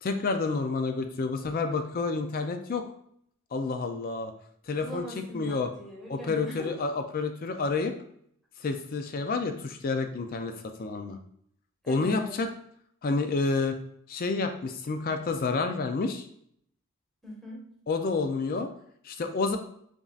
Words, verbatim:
Tekrardan ormana götürüyor. Bu sefer bakıyorlar internet yok. Allah Allah. Telefon çekmiyor. Bulamasınlar diye öyle mi? Operatörü a- operatörü arayıp sesli şey var ya, tuşlayarak internet satın alma. Onu Evet evet. yapacak. Hani e, şey yapmış, sim karta zarar vermiş. Hı hı. O da olmuyor. İşte o